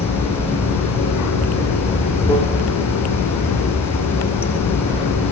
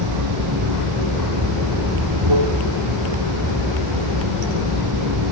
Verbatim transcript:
(no speech)